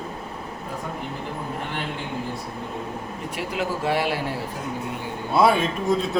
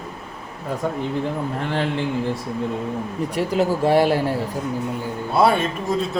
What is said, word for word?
sir ఈ విధంగా man handling చేస్తే మీ చేతులకు గాయాలైనాయి కదా సార్ మిమ్మల్ని ఇటు గురించి